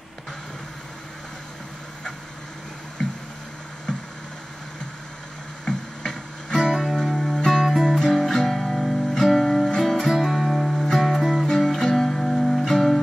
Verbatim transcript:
(no speech)